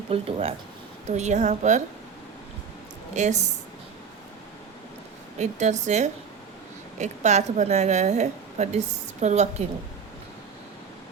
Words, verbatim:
Equal to are. तो यहाँ पर एस इंटर से एक पाथ बनाया गया है फॉर दिस फॉर वॉकिंग।